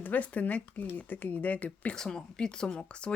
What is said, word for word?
підвести некий такий деякий підсумок, підсумок